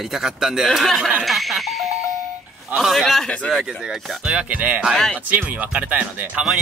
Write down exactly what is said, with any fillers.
やりたかったんだよな、これ。あ、それが、そういうわけで、そういうわけで、チームに分かれたいので、たまに